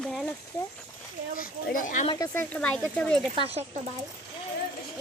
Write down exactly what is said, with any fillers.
Van আসছে আমার কাছে একটা বাইক আছে, এটা পাশে একটা বাইক।